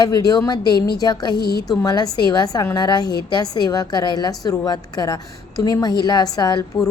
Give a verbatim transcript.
या व्हिडिओमध्ये मी ज्या काही तुम्हाला सेवा सांगणार आहे त्या सेवा करायला सुरुवात करा। तुम्ही महिला असाल, पुरुष